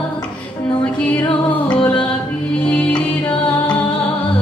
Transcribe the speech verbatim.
No quiero la vida.